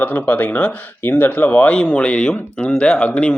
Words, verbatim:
பார்த்தீங்கன்னா இந்த இடத்துல வாயு மூலையிலையும் இந்த அக்னி